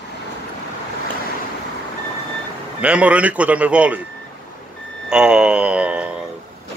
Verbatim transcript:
Ne mora niko da me voli. A